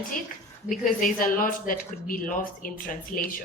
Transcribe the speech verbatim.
because there is a lot that could be lost in translation.